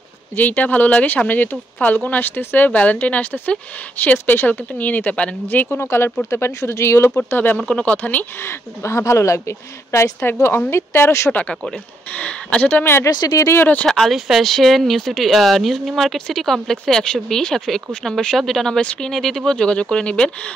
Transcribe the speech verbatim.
যেইটা ভালো লাগে। সামনে যেহেতু ফাল্গুন আসতেছে, ভ্যালেন্টাইন আসতেছে, সে স্পেশাল কিন্তু নিয়ে নিতে পারেন। যে কোনো কালার পরতে পারেন, শুধু যে ইয়েলো পরতে হবে এমন কোনো কথা নেই, ভালো লাগবে। প্রাইস থাকবে অনলি তেরোশো টাকা করে। আচ্ছা, তো আমি অ্যাড্রেসটি দিয়ে দিই। এটা হচ্ছে আলি fashion, new city new new market city কমপ্লেক্সে একশো বিশ একশো একুশ নম্বর শপ। দুটা নাম্বার স্ক্রিনে দিয়ে দিব, যোগাযোগ করে নেবেন।